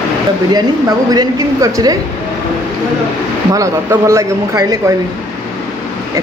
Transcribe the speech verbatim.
तो बिरियानी बाबू बिरियानी किन कर भल तो भल लगे मुझे खाइले कहबी